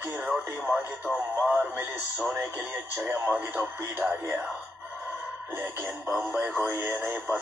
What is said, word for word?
की रोटी मांगी तो मार मिली, सोने के लिए जगह मांगी तो पीटा गया। लेकिन बम्बई को ये नहीं पता